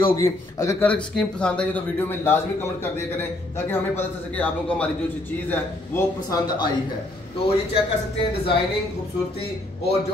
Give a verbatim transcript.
होगी। अगर colour scheme पसंद आई तो वीडियो में लाजमी कमेंट कर दिया करें ताकि हमें पता चल सके आप लोगों को हमारी जो चीज़ है वो पसंद आई है। तो ये चेक कर सकते हैं डिजाइनिंग, खूबसूरती और जो